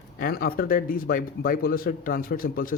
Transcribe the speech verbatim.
and after that these bi bipolar transferred impulses